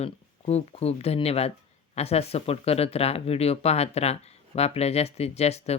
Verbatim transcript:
खूप खूप धन्यवाद. असाच सपोर्ट करत राहा, व्हिडिओ पाहत राहा व आपल्या जास्तीत जास्त